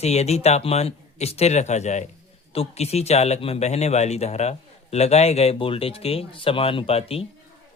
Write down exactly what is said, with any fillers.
यदि तापमान स्थिर रखा जाए तो किसी चालक में बहने वाली धारा लगाए गए वोल्टेज के समानुपाती